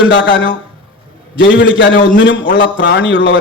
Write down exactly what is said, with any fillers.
ഉണ്ടാക്കാനോ ജയ് വിളിക്കാനോ ഒന്നിനും ഉള്ള ത്രാണിയുള്ളവർ